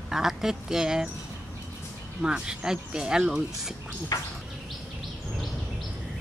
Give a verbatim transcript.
তাতে তেল, মাছটায় তেল হয়েছে খুব।